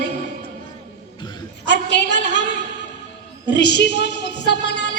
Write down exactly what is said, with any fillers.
और केवल हम ऋषिवन उत्सव मना